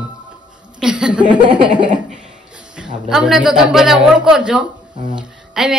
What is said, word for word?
અમને તો તમે બધા ઓળખો છો. અમે